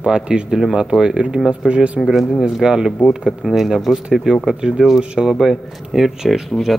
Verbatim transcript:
Patį išdėlį matuoju. Irgi mes pažiūrėsim grandinės, gali būt, kad jinai nebus taip jau, kad išdėlus čia labai. Ir čia išlūžę